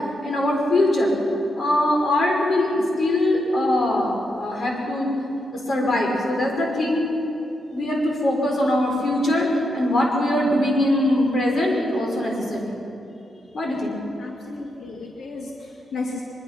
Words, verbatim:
in our future, uh, art will still uh, have to survive. So that's the thing. We have to focus on our future, and what we are doing in present is also necessary. What do you think? Absolutely, it is necessary.